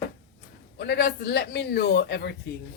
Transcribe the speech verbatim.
Wanna just let me know everything.